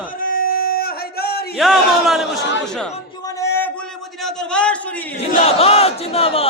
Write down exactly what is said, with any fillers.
ইয়া মাওলানা মুশকিল কুশা জিন্দাবাদ জিন্দাবাদ